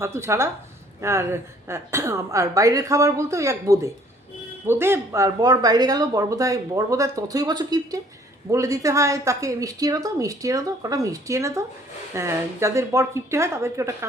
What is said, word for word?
ফালতু ছাড়া। আর আর বাইরের খাবার বলতে ওই এক বোঁদে বোঁদে আর বর বাইরে গেল, বরবোধায় বরবোধায় তথই বছর কিপটে বলে দিতে হয় তাকে মিষ্টি এনে তো মিষ্টি এনে তো কটা মিষ্টি এনে তো যাদের বর কিপটে হয় তাদেরকে ওটা